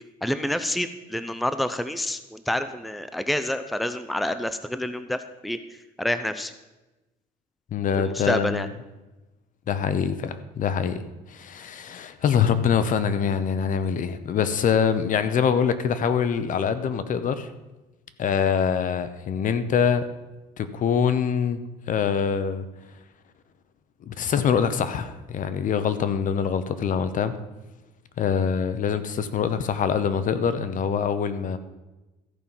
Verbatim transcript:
الم نفسي لان النهارده الخميس وانت عارف ان اجازه، فلازم على الاقل استغل اليوم ده في ايه، اريح نفسي في ده المستقبل ده يعني. ده حقيقي فعلا، ده حقيقي. يلا ربنا يوفقنا جميعا، يعني هنعمل ايه؟ بس آه، يعني زي ما بقول لك كده، حاول على قد ما تقدر آه ان انت تكون آه بتستثمر وقتك صح. يعني دي غلطة من ضمن الغلطات اللي عملتها. آه لازم تستثمر وقتك صح على قد ما تقدر، ان هو اول ما